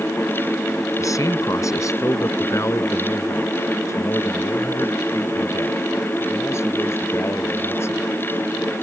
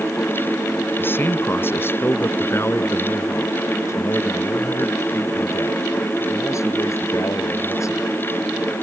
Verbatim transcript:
The same process filled up the valley of the Mohawk for more than one hundred feet in depth, and also raised the valley of the Hudson.